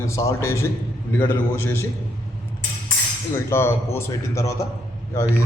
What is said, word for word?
salt వేసి ఉల్లిగడ్డలు పోసేసి ఇక ఇట్లా పోసి పెట్టిన తర్వాత అవి